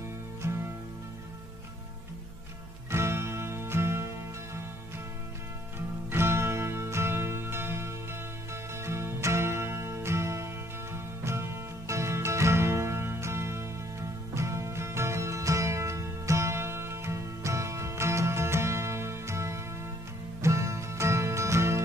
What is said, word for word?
(no speech)